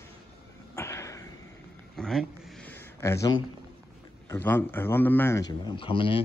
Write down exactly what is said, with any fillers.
All right? As I'm, if I'm, if I'm the manager, I'm coming in.